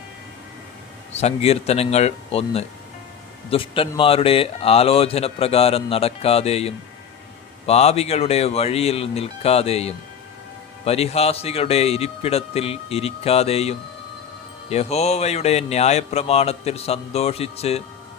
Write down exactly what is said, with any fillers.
സങ്കീർത്തനങ്ങൾ ഒന്ന്. ദുഷ്ടന്മാരുടെ ആലോചന പ്രകാരം നടക്കാതെയും പാപികളുടെ വഴിയിൽ നിൽക്കാതെയും പരിഹാസികളുടെ ഇരിപ്പിടത്തിൽ ഇരിക്കാതെയും യഹോവയുടെ ന്യായപ്രമാണത്തിൽ സന്തോഷിച്ച്